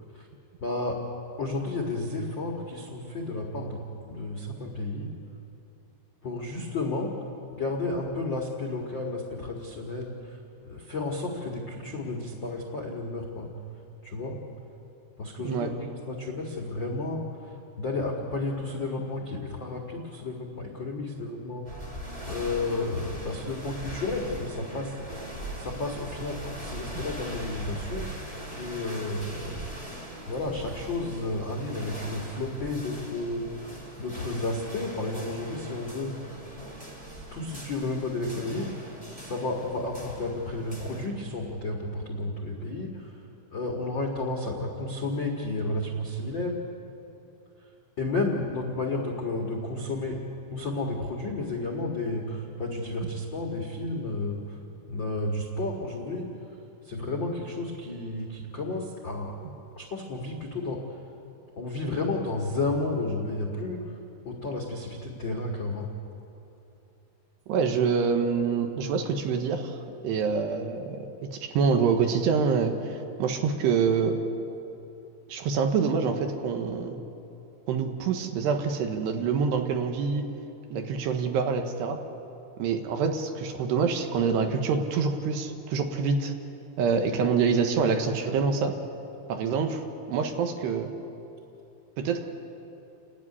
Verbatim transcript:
Bah, aujourd'hui, il y a des efforts qui sont faits de la part de, de certains pays pour justement garder un peu l'aspect local, l'aspect traditionnel, euh, faire en sorte que des cultures ne disparaissent pas et ne meurent pas. Tu vois? Parce qu'aujourd'hui, Ouais. la place naturelle, c'est vraiment d'aller accompagner tout ce développement qui est ultra rapide, tout ce développement économique, ce développement, euh, bah, ce développement culturel. Et ça passe, ça passe au final par ces aspects-là de la colonisation. Et euh, voilà, chaque chose euh, arrive avec une flopée d'autres d'autres aspects. Par exemple, aujourd'hui, si on veut tous suivre le même modèle économique, ça va, on va importer à peu près les mêmes produits qui sont importés un peu partout dans tous les pays. Euh, on aura une tendance à, à consommer qui est relativement similaire. Et même notre manière de, co- de consommer non seulement des produits, mais également des, bah, du divertissement, des films, euh, d'un- du sport aujourd'hui, c'est vraiment quelque chose qui, qui commence à... Je pense qu'on vit plutôt dans... On vit vraiment dans un monde aujourd'hui. Il n'y a plus autant la spécificité de terrain qu'avant. Ouais, je, je vois ce que tu veux dire. Et, euh, et typiquement, on le voit au quotidien. euh, Moi, je trouve que je trouve ça un peu dommage en fait qu'on qu'on nous pousse. Mais ça, après, c'est le, notre- le monde dans lequel on vit, la culture libérale, et cetera. Mais en fait, ce que je trouve dommage, c'est qu'on est dans la culture de toujours plus, toujours plus vite, euh, et que la mondialisation, elle accentue vraiment ça. Par exemple, moi, je pense que peut-être